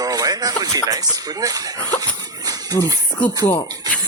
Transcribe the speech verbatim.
Oh, well, that would be nice, wouldn't it? Little scoop up.